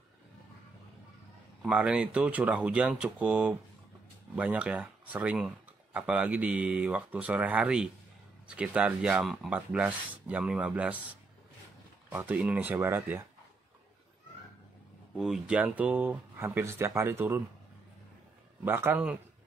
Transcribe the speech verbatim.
Kemarin itu curah hujan cukup banyak ya, sering, apalagi di waktu sore hari sekitar jam empat belas, jam lima belas waktu Indonesia Barat ya. Hujan tuh hampir setiap hari turun. Bahkan